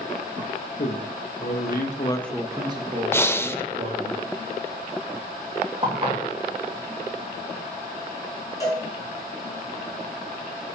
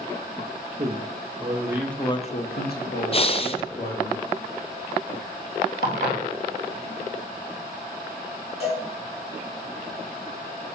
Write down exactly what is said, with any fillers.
or the intellectual principle or